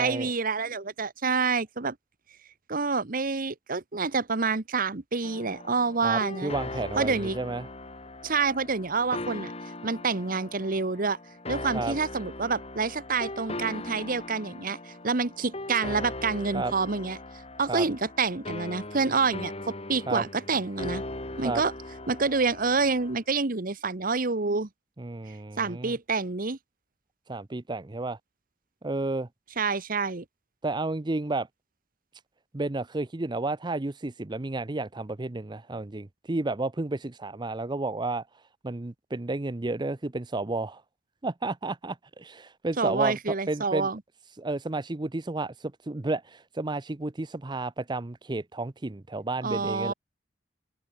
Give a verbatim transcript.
ใกล้มีแล้วแล้วเดี๋ยวก็จะใช่ก็แบบก็ไม่ก็น่าจะประมาณสามปีแหละอ้อคว่ารับนะที่วางแผนเพเอาราะไว้อเดี๋ยวย่างนี้นี้ใช่ไหมใช่เพราะเดี๋ยวนี้อ้อว่าคนอ่ะมันแต่งงานกันเร็วด้วยด้วยความที่ถ้าครับสมมติว่าแบบไลฟ์สไตล์ตรงกันไทป์เดียวกันอย่างเงี้ยแล้วมันคลิกกันแล้วแบบการเงินพร้อมครับอย่างเงี้ยอ้อก็เห็นก็ครับแต่งกันแล้วนะเพื่อนอ้ออย่างเงี้ยคบปีกว่าก็แต่งแล้วนะคมันก็รับมันก็ดูยังเออยังมันก็ยังอยู่ในฝันอ้ออยู่อืสามปีมแต่งนี้สามปีแต่งใช่ป่ะเออใช่ใช่แต่เอาจริงๆแบบเบนอะเคยคิดอยู่นะว่าถ้าอายุสี่สิบแล้วมีงานที่อยากทำประเภทหนึ่งนะเอาจริงๆที่แบบว่าเพิ่งไปศึกษามาแล้วก็บอกว่ามันเป็นได้เงินเยอะด้วยก็คือเป็นสว เป็นสวสวคืออะไรสวเป็นเป็นเออสมาชิกวุฒิสภาสสมาชิกวุฒิสภาประจำเขตท้องถิ่นแถวบ้านอ๋อเบนเอง